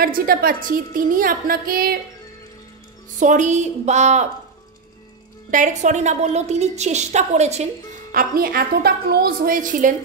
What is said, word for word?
এনার্জিটা পাচ্ছি তিনি আপনাকে সরি বা ডাইরেক্ট সরি না বললেও তিনি চেষ্টা করেছেন, আপনি এতটা ক্লোজ হয়েছিলেন